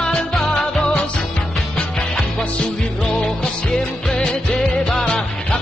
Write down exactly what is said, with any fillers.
malvados, blanco, azul y rojo siempre llevará.